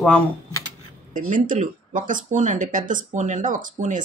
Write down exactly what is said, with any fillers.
వాము, మెంతులు ఒక స్పూన్ అండి, పెద్ద స్పూన్ నిండా ఒక స్పూన్ వేసి